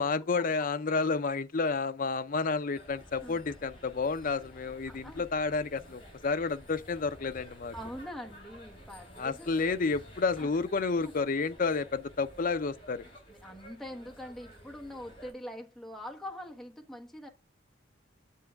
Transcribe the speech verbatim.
మాకు గూడా ఆంధ్రాలో మా ఇంట్లో ఆహ్, మా అమ్మానాన్నలు ఇట్లాంటి సపోర్ట్ ఇస్తే ఎంత బావుండో అసలు మేము ఇది ఇంట్లో తాగడానికి అసలు ఒక్కసారి గూడా అదృష్టమే దొరకలేదండి మాకు. అవునా అండి? పర్లేదు. అసలు లేదు. ఎప్పుడు అసలు ఊరుకోనే ఊరుకోరు. ఏంటో అది పెద్ద తప్పులాగా చూస్తారు. అంత ఎందుకండి ఇప్పుడున్న ఒత్తిడి లైఫ్‌లో ఆల్కహాల్ హెల్త్‌కి మంచిద